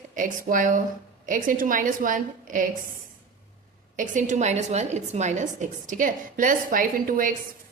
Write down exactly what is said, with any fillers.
x square, x into minus one, x, x into minus one, it's minus x, ठीक है, plus five into x,